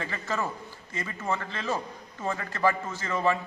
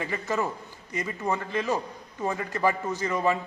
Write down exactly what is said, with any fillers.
neglect करो, ये भी टू हंड्रेड ले लो, टू हंड्रेड के बाद टू जीरो वन